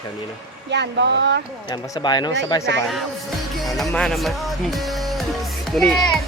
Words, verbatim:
แถวนี้นะย่านบ่ย่านบ่สบายเนาะสบายสบายเอาน้ำมาน้ำมามื้อนี้